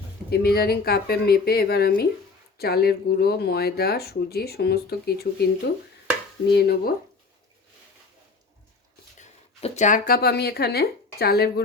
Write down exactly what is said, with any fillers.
এই মেজারিং কাপে মেপে এবার আমি চালের গুঁড়ো, ময়দা, সুজি সমস্ত কিছু কিন্তু নিয়ে নেব। তো চার কাপ আমি এখানে চালের গুঁড়ো